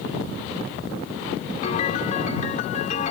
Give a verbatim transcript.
(no speech)